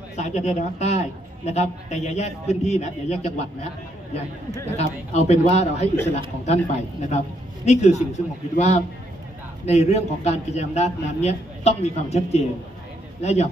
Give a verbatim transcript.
สายจะเดินทางใต้นะครับแต่อย่าแยกพื้นที่นะอย่าแยกจังหวัดนะอย่านะครับเอาเป็นว่าเราให้อิสระของท่านไปนะครับนี่คือสิ่งซึ่งผมคิดว่าในเรื่องของการกระจายอำนาจนั้นเนี่ยต้องมีความชัดเจนและอย่า